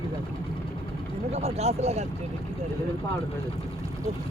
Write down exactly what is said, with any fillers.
গাছ লাগাচ্ছে